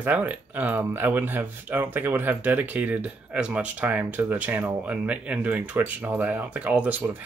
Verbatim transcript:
without it. Um, I wouldn't have, I don't think I would have dedicated as much time to the channel and and doing Twitch and all that. I don't think all this would have